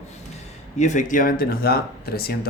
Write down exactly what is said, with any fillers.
y efectivamente nos da trescientos